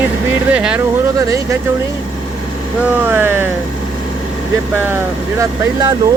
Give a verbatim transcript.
speed ਦੇ ਹੈਰੋ ਹੋਰੋ ਤਾਂ ਨਹੀਂ ਖਿੱਚਣੀ, ਜਿਹੜਾ ਪਹਿਲਾ ਲੋ